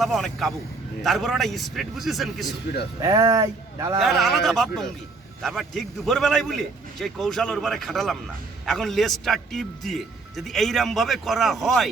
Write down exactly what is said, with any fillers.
বাবা অনেক কাবু, তারপর একটা স্পিড বুঝেছেন কিছু আলাদা ভাবভঙ্গি। তারপর ঠিক দুপুর বেলায় বলে সেই কৌশল ওর বারে খাটালাম না। এখন লেজটা টিপ দিয়ে যদি এইরকম ভাবে করা হয়